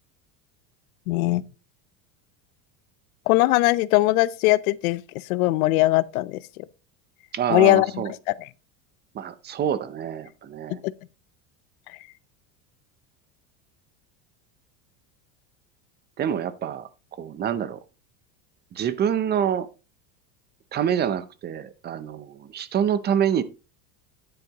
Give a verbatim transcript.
ね。この話、友達とやってて、すごい盛り上がったんですよ。盛り上がりましたね。まあ、そうだね、やっぱね。でもやっぱ、こう、なんだろう。自分のためじゃなくて、あの、人のために